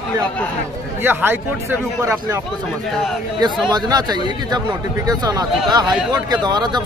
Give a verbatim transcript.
अपने आप को समझते हैं, ये हाई कोर्ट से भी ऊपर अपने आप को समझते हैं। ये समझना चाहिए कि जब नोटिफिकेशन आ चुका है, हाई कोर्ट के द्वारा जब